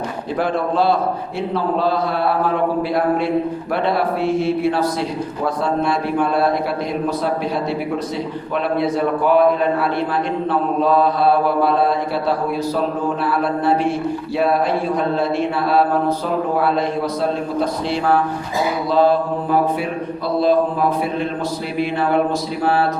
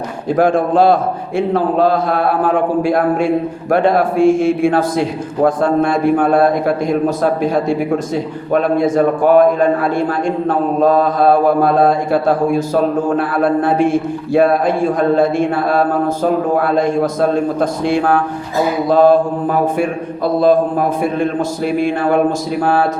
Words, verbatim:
Ibadallah, innallaha amarakum bi amrin bada'a fihi bi nafsihi wa sanna bi malaikatihil musabbihati bi kursihi wa lam yazal qailan alima innallaha wa malaikatahu yusalluna 'alan nabi ya ayyuhalladzina amanu sallu 'alaihi wa sallimu taslima. Allahumma ighfir Allahumma ighfir lil muslimina wal muslimat